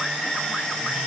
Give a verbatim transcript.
(no speech)